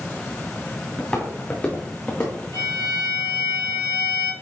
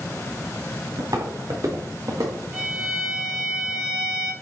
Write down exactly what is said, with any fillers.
(no speech)